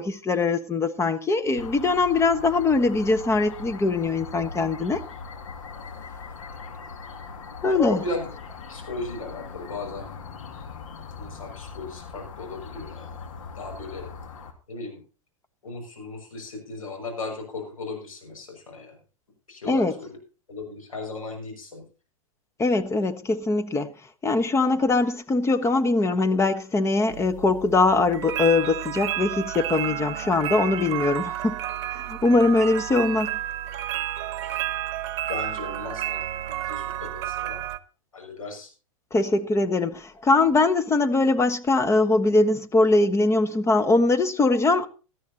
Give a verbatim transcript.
hisler arasında sanki. E, bir dönem biraz daha böyle bir cesaretli görünüyor insan kendine. Öyle. O biraz psikolojiyle alakalı. Bazen insan psikolojisi farklı olabiliyor. Yani. Daha böyle ne bileyim umutsuz, umutsuz hissettiğin zamanlar daha çok korkak olabilirsin mesela şu an yani. Fikir evet. Olabilir. Her zaman aynı değilsin. Evet, evet kesinlikle. Yani şu ana kadar bir sıkıntı yok ama bilmiyorum. Hani belki seneye e, korku daha ağır, ağır basacak ve hiç yapamayacağım. Şu anda onu bilmiyorum. Umarım öyle bir şey olmaz. Bence olmaz. Halledersin. Teşekkür ederim. Kaan ben de sana böyle başka e, hobilerin, sporla ilgileniyor musun falan onları soracağım.